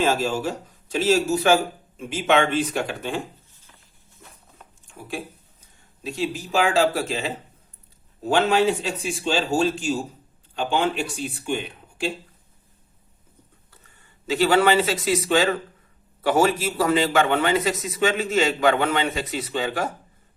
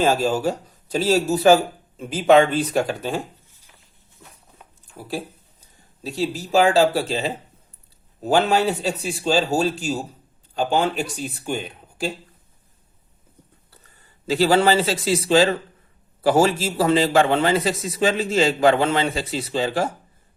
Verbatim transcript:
आ गया होगा। चलिए एक दूसरा बी पार्ट भी इसका करते हैं। ओके, देखिए बी पार्ट आपका क्या है, one minus x square whole cube upon x square. Okay, देखिए वन माइनस एक्स स्क्वायर का होल क्यूब को हमने एक बार वन माइनस एक्स स्क्वायर लिख दिया, एक बार वन माइनस एक्स स्क्वायर का